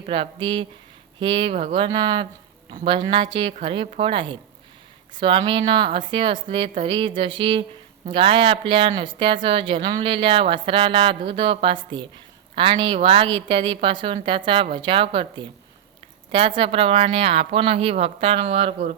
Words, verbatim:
प्राप्ती हे भगवान भजनाचे खरे फळ आहे. स्वामीनं असे असले तरी जशी गाय आपल्या नुसत्याच जन्मलेल्या वासराला दूध पाजते आणि वाघ इत्यादीपासून त्याचा बचाव करते, त्याचप्रमाणे आपणही भक्तांवर कृपा